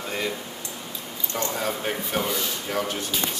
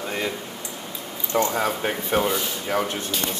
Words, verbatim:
I don't have big fillers, gouges in this